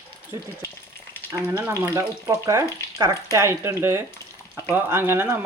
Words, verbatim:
ചുറ്റിച്ച് അങ്ങനെ നമ്മളുടെ ഉപ്പൊക്കെ കറക്റ്റായിട്ടുണ്ട്. അപ്പോൾ അങ്ങനെ നമ്മൾ